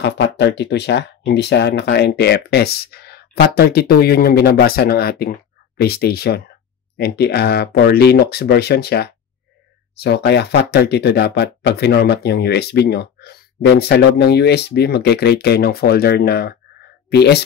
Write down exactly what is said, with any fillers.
naka-F A T thirty-two siya, hindi siya naka-N T F S. F A T thirty-two yun yung binabasa ng ating PlayStation. N T, uh, for Linux version siya. So, kaya F A T thirty-two dapat pag finormat yung U S B nyo. Then, sa loob ng U S B, mag-create kayo ng folder na P S